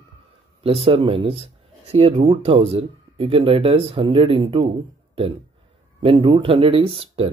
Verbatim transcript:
plus or minus. See, a root one thousand you can write as one hundred into ten. When root one hundred is ten.